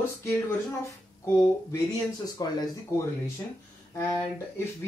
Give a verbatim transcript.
scaled version of covariance is called as the correlation. And if we